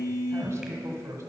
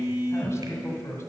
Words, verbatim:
House, can you go first?